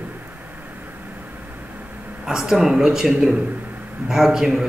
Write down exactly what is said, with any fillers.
అష్టమంలో చంద్రుడు, భాగ్యంలో